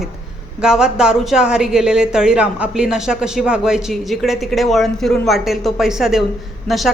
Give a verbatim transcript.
गावात दारूच्या आहारी गेलेले तळीराम आपली नशा कशी भागवायची, जिकडे तिकडे वळण फिरून वाटेल तो पैसा देऊन नशा